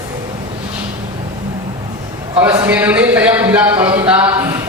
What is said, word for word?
Kalau sembilan menit tadi aku bilang kalau kita